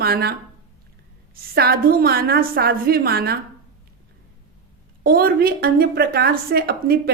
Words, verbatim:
माना, साधु माना, साध्वी माना और भी अन्य प्रकार से अपनी